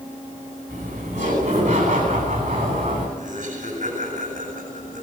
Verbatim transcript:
(no speech)